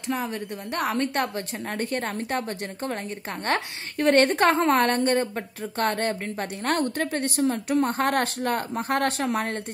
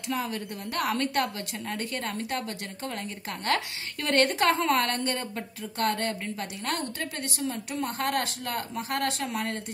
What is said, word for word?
ரத்னா விருது வந்து அமிதாப் பச்சன், நடிகர் அமிதாப் பச்சனுக்கு வழங்கியிருக்காங்க. இவர் எதுக்காக வழங்கப்பட்டிருக்காரு அப்படின்னு பாத்தீங்கன்னா, உத்தரப்பிரதேசம் மற்றும் மகாராஷ்டிரா மகாராஷ்டிரா மாநிலத்தை